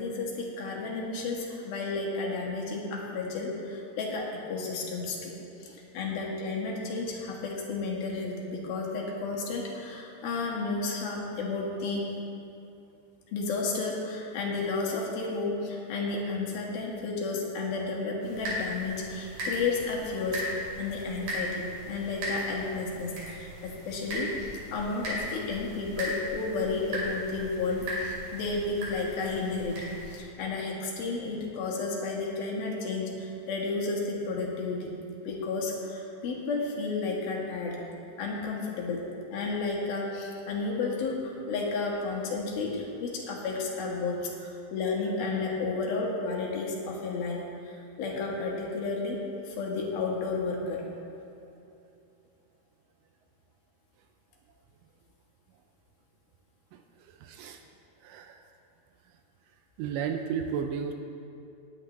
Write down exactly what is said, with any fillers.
releases the carbon emissions while like a damaging a fragile like a ecosystems too. And the climate change affects the mental health because that constant uh, news uh, about the disaster and the loss of the hope and the uncertain futures and the developing a damage creates a fear and the anxiety and like a helplessness, especially among of the young people who worry about the world they look like a inherit. And an extreme heat causes by the climate change reduces the productivity because people feel like a tired, uncomfortable, and like a unable to like a concentrate, which affects our works, learning, and the overall qualities of a life, like a particularly for the outdoor worker. Landfill produce